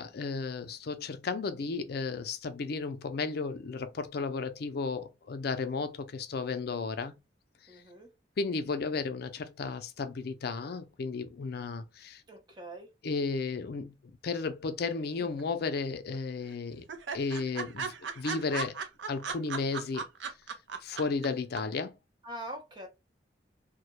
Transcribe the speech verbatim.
Ehm, sto cercando di, ehm, stabilire un po' meglio il rapporto lavorativo, uhm, da remoto che sto avendo ora. Mh-mh. Quindi voglio avere una certa stabilità, quindi una Okay. ehm, un per potermi io muovere, ehm, e v vivere alcuni mesi fuori dall'Italia. Ah, oka